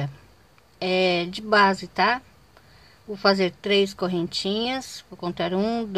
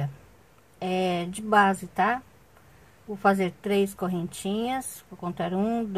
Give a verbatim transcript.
é de base, tá? Vou fazer três correntinhas, vou contar um,